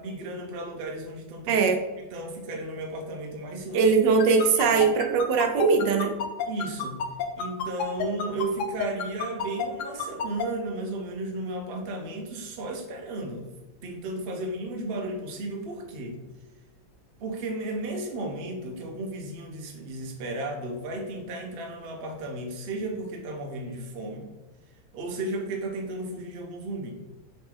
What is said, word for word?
migrando para lugares onde estão tendo fome, É, então eu ficaria no meu apartamento mais eles vão ter que silencioso. sair para procurar comida, né? Isso. Então eu ficaria bem uma semana, mais ou menos, no meu apartamento só esperando, tentando fazer o mínimo de barulho possível. Por quê? Porque é nesse momento que algum vizinho des- desesperado vai tentar entrar no meu apartamento, seja porque está morrendo de fome, ou seja porque está tentando fugir de algum zumbi.